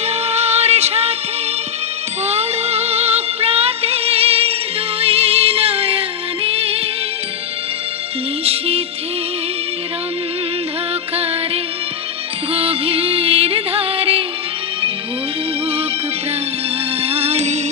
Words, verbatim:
গভীর ধারে